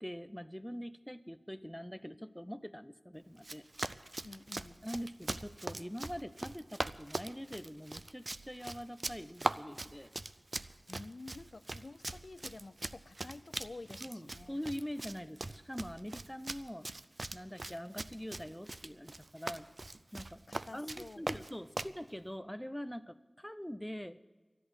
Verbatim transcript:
て、まあ、自分で行きたいって言っといてなんだけどちょっと思ってたんです、食べるまで。うんうん、なんですけどちょっと今まで食べたことないレベルのめちゃくちゃ柔らかいローストビーフで、うんなんかローストビーフでも結構硬いとこ多いですよね。そう、そういうイメージじゃないですか。しかもアメリカのなんだっけアンガス牛だよって言われたから、なんかアンガス牛そう好きだけどあれはなんか噛んで